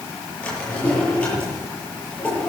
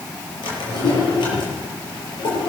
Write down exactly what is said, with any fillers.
(no speech)